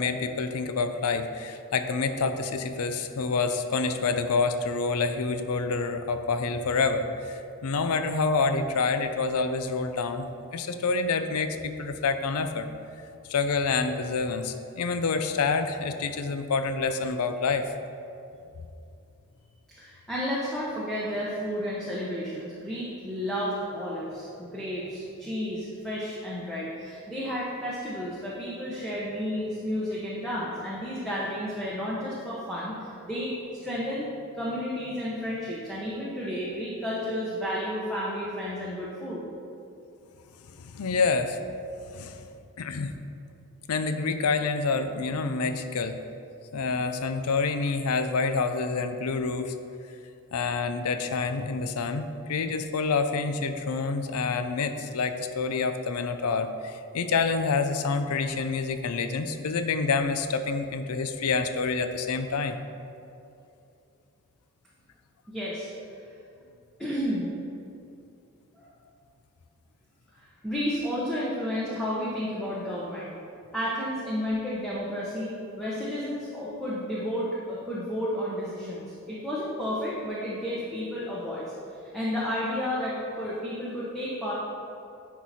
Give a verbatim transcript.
made people think about life, like the myth of the Sisyphus who was punished by the gods to roll a huge boulder up a hill forever. No matter how hard he tried, it was always rolled down. It's a story that makes people reflect on effort, struggle, and perseverance. Even though it's sad, it teaches an important lesson about life. And let's not forget their food and celebrations. Greek loved olives, grapes, cheese, fish, and bread. They had festivals where people shared meals, music, and dance. And these gatherings were not just for fun, they strengthened communities and friendships. And even today, Greek cultures value family, friends, and good food. Yes, and the Greek islands are, you know, magical. Uh, Santorini has white houses and blue roofs and that shine in the sun. Crete is full of ancient ruins and myths like the story of the Minotaur. Each island has a sound tradition, music, and legends. Visiting them is stepping into history and stories at the same time. Yes. Greece also influenced how we think about government. Athens invented democracy, where citizens could devote uh, could vote on decisions. It wasn't perfect, but it gave people a voice, and the idea that could, people could take part